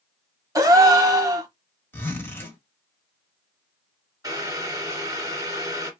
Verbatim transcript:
(no speech)